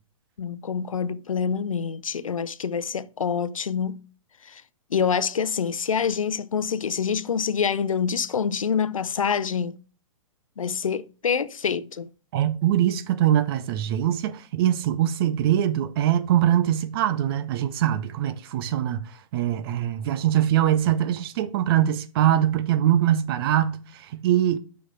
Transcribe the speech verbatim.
Não, concordo plenamente. Eu acho que vai ser ótimo. E eu acho que assim, se a agência conseguir, se a gente conseguir ainda um descontinho na passagem, vai ser perfeito. É por isso que eu tô indo atrás da agência. E assim, o segredo é comprar antecipado, né? A gente sabe como é que funciona é, é, viagem de avião, etcétera. A gente tem que comprar antecipado porque é muito mais barato.